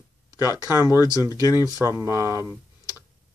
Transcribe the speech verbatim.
got kind words in the beginning from um,